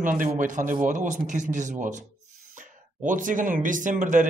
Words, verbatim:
мынандай болмайды, қандай болады? Осының керісіншесі болады. отыз екінің бестен бір дәрежесі